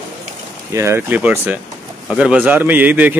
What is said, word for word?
ये hair Clippers है। अगर बाजार में यही देखें